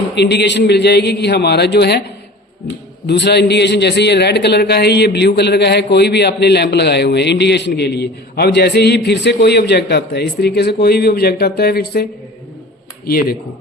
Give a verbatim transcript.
Indication मिल जाएगी कि हमारा जो है दूसरा इंडिकेशन, जैसे ये रेड कलर का है, ये ब्लू कलर का है, कोई भी आपने लैंप लगाए हुए हैं इंडिकेशन के लिए। अब जैसे ही फिर से कोई ऑब्जेक्ट आता है, इस तरीके से कोई भी ऑब्जेक्ट आता है फिर से, ये देखो